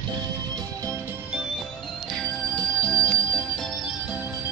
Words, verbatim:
(no speech)